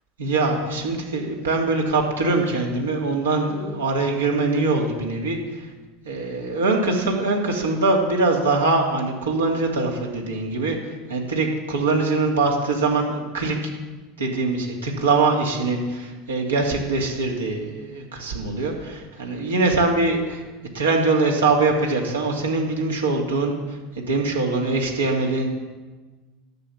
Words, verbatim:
Ya şimdi ben böyle kaptırıyorum kendimi. Ondan araya girmen iyi oldu bir nevi. Ee, ön kısım ön kısımda biraz daha hani kullanıcı tarafı dediğin gibi yani direkt kullanıcının bastığı zaman klik dediğimiz şey, tıklama işinin e, gerçekleştirdiği kısım oluyor. Yani yine sen bir Trendyol hesabı yapacaksan o senin bilmiş olduğun, e, demiş olduğun H T M L'in